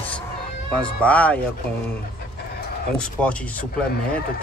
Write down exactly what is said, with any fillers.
com as baias, com, com os potes de suplemento.